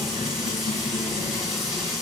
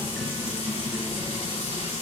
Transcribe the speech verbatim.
(no speech)